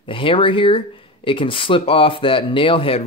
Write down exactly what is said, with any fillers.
the hammer here, it can slip off that nail head